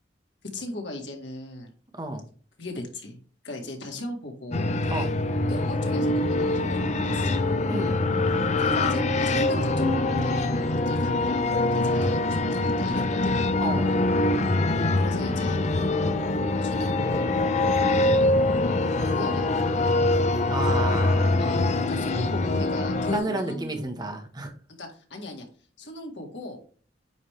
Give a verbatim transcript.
그 친구가 이제는 어, 그게 됐지. 그러니까 이제 다 시험 보고 어, 영어 쪽에서 너무 좀 공부했어. 음, 걔가 이제 뭐 자기는 국정원이라고 대기업을 이제 자기가 싶다고 딱 이러거든. 어, 그래서 이제 주는 거를 요구하더라고. 아, 어, 그러니까 수능 보고 걔가 싸늘한 그 느낌이 든다. 그러니까 아니 아니야. 수능 보고